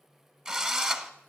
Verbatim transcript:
(no speech)